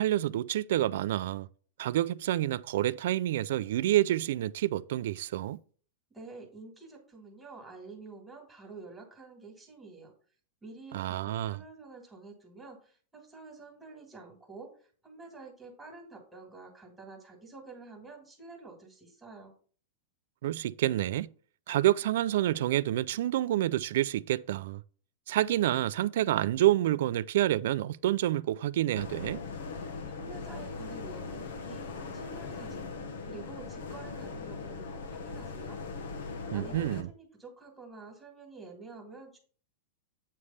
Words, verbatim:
팔려서 놓칠 때가 많아. 가격 협상이나 거래 타이밍에서 유리해질 수 있는 팁 어떤 게 있어? 네, 인기 제품은요, 알림이 오면 바로 연락하는 게 핵심이에요. 미리 가격 아, 상한선을 정해두면 협상에서 흔들리지 않고 판매자에게 빠른 답변과 간단한 자기소개를 하면 신뢰를 얻을 수 있어요. 그럴 수 있겠네. 가격 상한선을 정해두면 충동 구매도 줄일 수 있겠다. 사기나 상태가 안 좋은 물건을 피하려면 어떤 점을 꼭 확인해야 돼? 판매자의 고객 내역 기록이, 실물 사진, 그리고 직거래 가능 여부를 꼭 확인하세요. 만약에 음흠. 사진이 부족하거나 설명이 애매하면